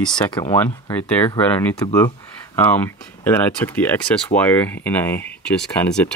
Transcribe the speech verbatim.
the second one right there, right underneath the blue. Um, and then I took the excess wire and I just kind of zip